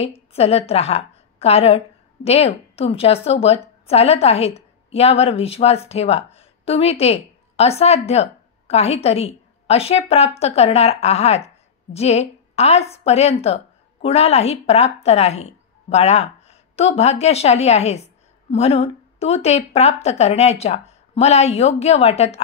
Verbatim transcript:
चलत राहा, कारण देव तुमच्यासोबत चालत आहेत यावर विश्वास ठेवा. तुम्ही ते असाध्य काहीतरी असे प्राप्त करणार आहात जे आजपर्यंत कुणालाही प्राप्त नाही. बाळा, तू भाग्यशाली आहेस म्हणून तू ते प्राप्त करण्याच्या मला योग्य वाटत